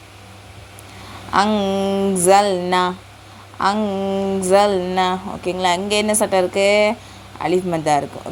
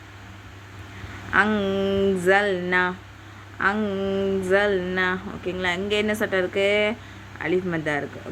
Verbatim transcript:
அங்ஸல்னா அங்ஸல்னா ஓகேங்களா. இங்கே என்ன சட்டம் இருக்குது? அலிஃப் மத்தா இருக்குது.